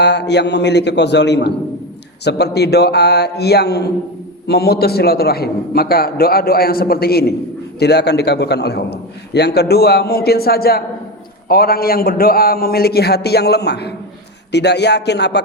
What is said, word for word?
yang memiliki kezaliman, seperti doa yang memutus silaturahim, maka doa-doa yang seperti ini tidak akan dikabulkan oleh Allah. Yang kedua, mungkin saja orang yang berdoa memiliki hati yang lemah, tidak yakin apakah